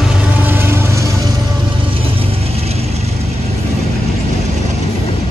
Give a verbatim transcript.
(no speech)